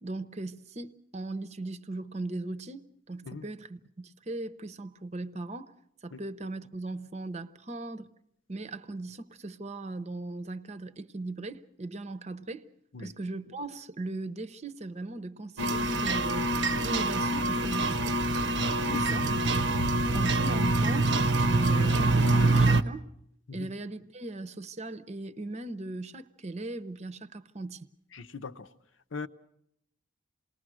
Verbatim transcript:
Donc, euh, si on l'utilise toujours comme des outils, donc ça peut Mhm. être des outils très puissants pour les parents, ça Oui. peut permettre aux enfants d'apprendre, mais à condition que ce soit dans un cadre équilibré et bien encadré. Parce Oui. que je pense le défi, c'est vraiment de concilier entre l'innovation et tout ça en prenant en compte euh, les besoins de chacun et les Mhm. réalités euh, sociales et humaines de chaque élève ou bien chaque apprenti. Je suis d'accord. Euh,